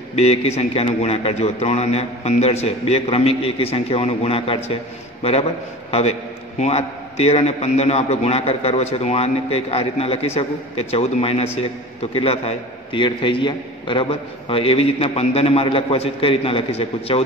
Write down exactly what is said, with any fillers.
બે એકી સંખ્યાનો ગુણાકાર. જો ત્રણ અને પંદર છે બે ક્રમિક એકી સંખ્યાઓનો ગુણાકાર છે, બરાબર. હવે હું આ તેર અને પંદરનો આપણે ગુણાકાર કરવો છે તો હું આને કંઈક આ રીતના લખી શકું કે ચૌદ માઇનસ એક તો કેટલા થાય? તેર થઈ ગયા, બરાબર. હવે એવી રીતના પંદરને મારે લખવા છે કઈ રીતના લખી શકું? ચૌદ